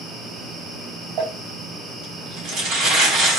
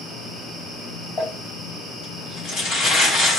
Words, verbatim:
(no speech)